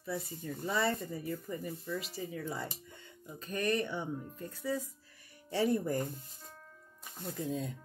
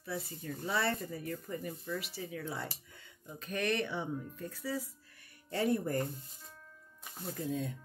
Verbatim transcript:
blessing your life and that you're putting him first in your life. Okay, um, let me fix this. Anyway, we're gonna